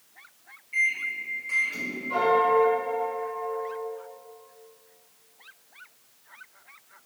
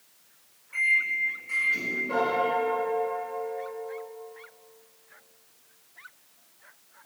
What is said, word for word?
(no speech)